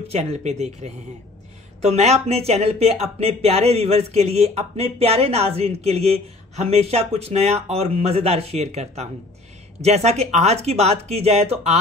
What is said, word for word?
Channel पे देख रहे हैं। तो मैं अपने चैनल पे अपने प्यारे व्यूवर्स के लिए, अपने प्यारे नाजरीन के लिए हमेशा कुछ नया और मज़ेदार शेयर करता हूं। जैसा कि आज की बात की जाए तो